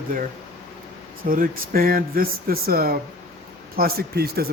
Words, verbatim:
there. So to expand, this, this uh, plastic piece doesn't